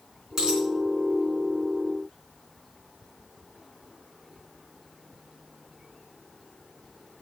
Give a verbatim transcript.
(no speech)